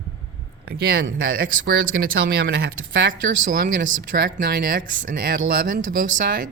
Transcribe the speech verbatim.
Again, that x squared is going to tell me I'm going to have to factor, so I'm going to subtract nine x and add eleven to both sides.